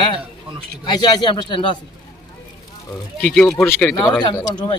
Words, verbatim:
অনুষ্ঠিত আইসি আইসি আমরা স্ট্যান্ড আছি কি কি পুরস্কারিত করা হলো?